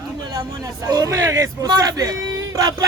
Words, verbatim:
Tout le monde a mon responsable. Papa.